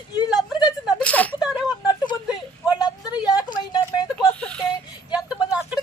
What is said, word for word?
వీళ్ళందరూ కలిసి నన్ను చంపుతారే అన్నట్టు ఉంది. వాళ్ళందరూ ఏకమైన మీదకి వస్తుంటే ఎంతమంది అక్కడ